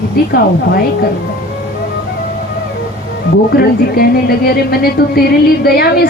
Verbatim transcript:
का उपाय कर। गोकर्ण जी कहने लगे, अरे मैंने तो तेरे लिए गया में